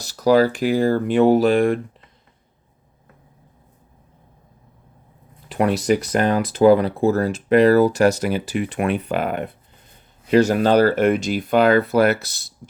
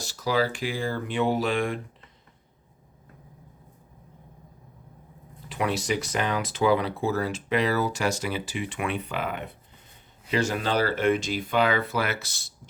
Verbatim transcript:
Clark here, mule load. twenty-six ounce, twelve and a quarter inch barrel, testing at two twenty-five. Here's another O G Fireflex